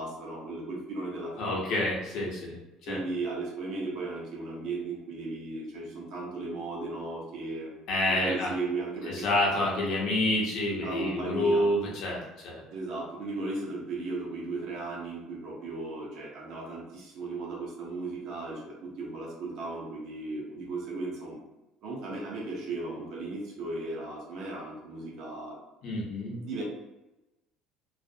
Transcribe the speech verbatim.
basta, no, quel quel filone della Ah, trama. okay, sì, sì, certo. Quindi alle scuole medie poi è anche un ambiente in cui devi cioè ci son tanto le mode, no, che Eh, magari a segui anche perché esatto, capita anche gli amici, alla quindi il compagnia. gruppo, certo, certo. Esatto, quindi quello lì è stato il periodo, quei due, tre anni in cui proprio cioè andava tantissimo di moda questa musica, cioè tutti un po' l'ascoltavano, quindi di conseguenza un comunque a me a me piaceva, comunque all'inizio era secondo me era anche musica Mh-mh. dive